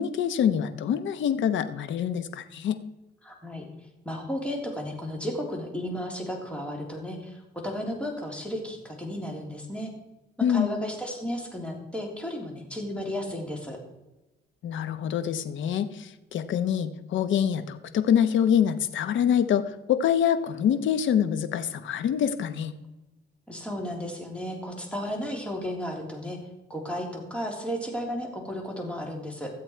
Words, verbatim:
ニケーションにはどんな変化が生まれるんですかね。はい。まあ、方言とかね、この時刻の言い回しが加わるとね、お互いの文化を知るきっかけになるんですね。まあ、会話うん。が親しみやすくなって、距離もね、縮まりやすいんです。なるほどですね。逆に方言や独特な表現が伝わらないと誤解やコミュニケーションの難しさもあるんですかね。そうなんですよね。こう伝わらない表現があるとね、誤解とかすれ違いがね、起こることもあるんです。